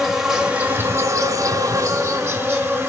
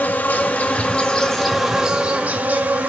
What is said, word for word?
(no speech)